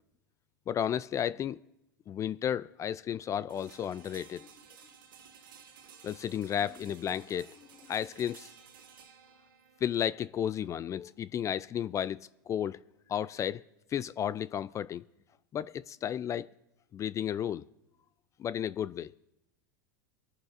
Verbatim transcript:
But honestly, I think winter ice creams are also underrated. When sitting wrapped in a blanket, ice creams feel like a cozy one. Means eating ice cream while it's cold outside feels oddly comforting, but it's style like breathing a rule, but in a good way.